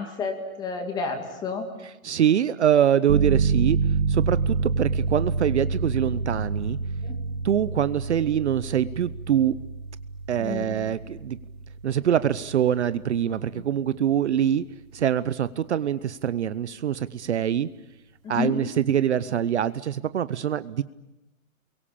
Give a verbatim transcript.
Set diverso? Sì, uhm, devo dire sì, soprattutto perché quando fai viaggi così lontani, tu quando sei lì non sei più tu, Mh. ehm, che di non sei più la persona di prima, perché comunque tu lì sei una persona totalmente straniera, nessuno sa chi sei, hai Mh-mh. un'estetica diversa dagli altri, cioè sei proprio una persona di